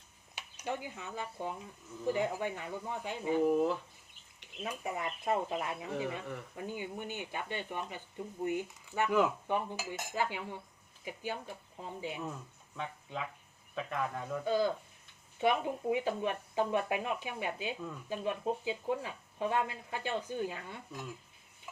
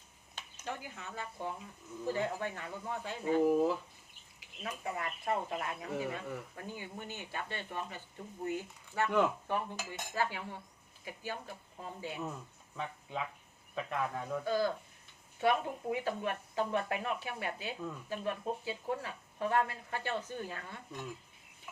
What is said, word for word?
เราที่หาลักของผู้ใดเอาไว้หนารถมอไซค์นะน้ำตลาดเช่าตลาดยังไงนะวันนี้มื้อนี้จับได้สองกับถุงปุ๋ยลักสองถุงปุ๋ยลักยังหัวกระเทียมกับหอมแดงลักลักตะการนะรถเออสองถุงปุ๋ยตำรวจตำรวจไปนอกแข้งแบบนี้ตำรวจหกเจ็ดคนน่ะเพราะว่ามันเขาเจ้าซื้อหยัง